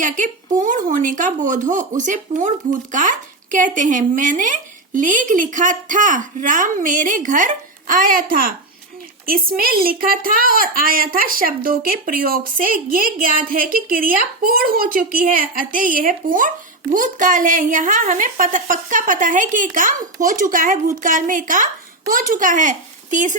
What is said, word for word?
क्रिया के पूर्ण होने का बोध हो उसे पूर्ण भूतकाल कहते हैं। मैंने लेख लिखा था, राम मेरे घर आया था। इसमें लिखा था और आया था शब्दों के प्रयोग से ये ज्ञात है कि क्रिया पूर्ण हो चुकी है, अतः यह पूर्ण भूतकाल है। यहाँ हमें पता, पक्का पता है कि काम हो चुका है, भूतकाल में काम हो चुका है। तीसरा